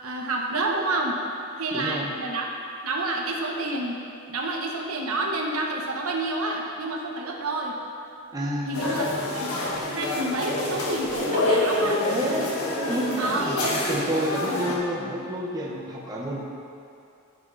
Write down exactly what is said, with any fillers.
à, học lớp đúng không? Thì là đóng, đóng lại cái số tiền, đóng lại cái số tiền đó nhân cho hệ số nó bao nhiêu á, nhưng mà không phải gấp đôi. À. Thì cái là hai phần mấy cái số tiền của cái đó. Chúng tôi là gấp đôi, gấp đôi tiền học cả môn.